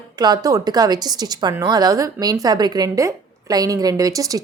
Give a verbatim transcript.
Cloth ஒட்டுக்கா வச்சு stitch பண்ணணும். அதாவது மெயின் ஃபேப்ரிக் ரெண்டு, லைனிங் ரெண்டு வச்சு ஸ்டிச்